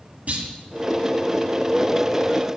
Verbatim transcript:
(no speech)